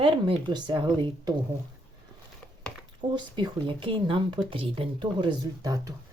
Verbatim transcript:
Тепер ми досягли того успіху, який нам потрібен, того результату.